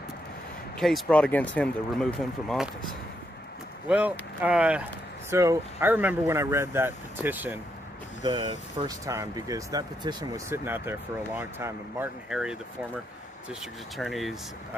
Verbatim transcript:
case brought against him to remove him from office? Well, uh, so I remember when I read that petition the first time, because that petition was sitting out there for a long time, and Martin Harry, the former district attorney's